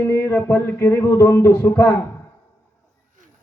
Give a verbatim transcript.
ನೀರ ಪಲ್ಕಿರಿವುದೊಂದು ಸುಖ